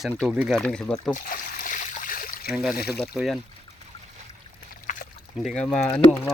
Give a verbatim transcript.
Isang tubig galing sa bato. Ngayon galing sa bato yan. Hindi nga maano,